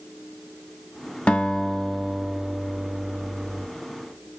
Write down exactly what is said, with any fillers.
(no speech)